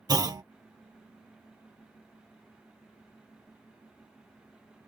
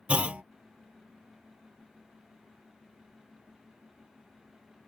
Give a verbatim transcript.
(no speech)